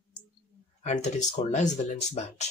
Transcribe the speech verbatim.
and that is called as valence band.